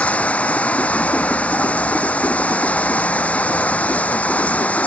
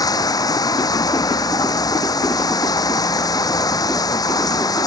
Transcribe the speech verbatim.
(no speech)